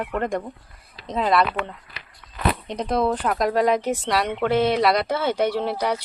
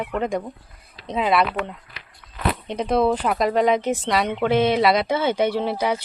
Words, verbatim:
করে দেবো, এখানে রাখবো না। এটা তো সকালবেলা কি স্নান করে লাগাতে হয়, তাই জন্য এটা